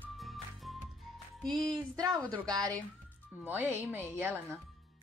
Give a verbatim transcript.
I zdravo drugari, moje ime je Jelena.